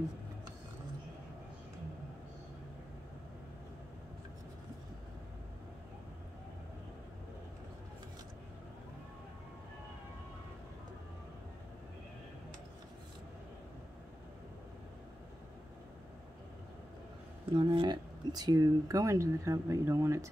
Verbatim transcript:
You want it to go into the cup, but you don't want it to